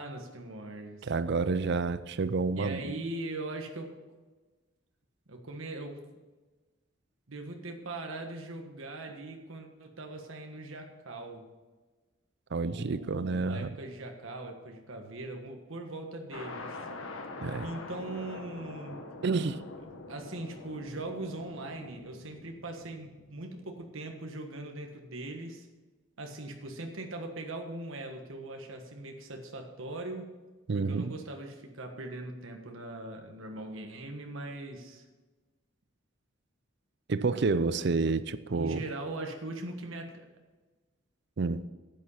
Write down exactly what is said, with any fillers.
nos Que primórdios. agora já chegou E uma. aí eu acho que eu, eu, come, eu devo ter parado de jogar ali quando eu tava saindo o Jacal. Ao Deagle, A né? época de Jacal, a época de Caveira, ou por volta deles. É. Então, assim, tipo, jogos online, eu sempre passei muito pouco tempo jogando dentro deles. Assim, tipo, eu sempre tentava pegar algum elo que eu achasse meio que satisfatório, porque eu não Uhum. gostava de ficar perdendo tempo na normal game, mas E por que você, em tipo. geral, eu acho que o último que me, at- Hum.